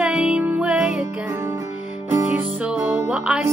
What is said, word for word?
same way again if you saw what I